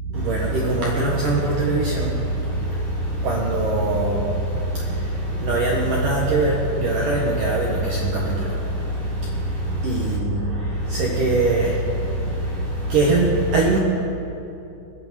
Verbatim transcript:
Bueno, y como ya no pasaban por televisión, cuando no había más nada que ver, yo agarraba y me quedaba viendo que es un capítulo. Y sé que, que es el, hay un